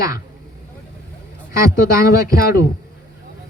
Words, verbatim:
हाच तो दानवा खेळाडू